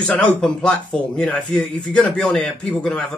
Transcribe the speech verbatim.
It's an open platform, you know, if you if you're going to be on here, people are going to have